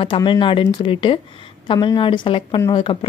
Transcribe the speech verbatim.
தமிழ்நாடுன்னு சொல்லிட்டு தமிழ்நாடு செலக்ட் பண்ணதுக்கப்புறம்